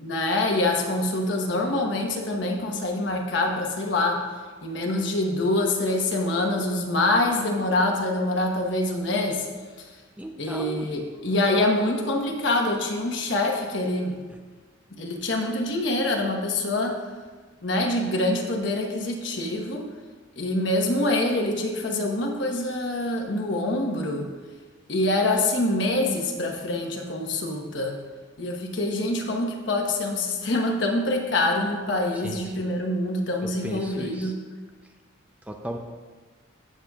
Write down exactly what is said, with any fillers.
Né? E as consultas normalmente você também consegue marcar para, sei lá, em menos de duas, três semanas. Os mais demorados vai demorar talvez um mês. Então. E, e aí é muito complicado. Eu tinha um chefe que ele, ele tinha muito dinheiro, era uma pessoa, né, de grande poder aquisitivo, e mesmo ele, ele tinha que fazer alguma coisa no ombro, e era assim, meses pra frente a consulta. E eu fiquei, gente, como que pode ser um sistema tão precário no país, gente, de primeiro mundo, tão desenvolvido? Total,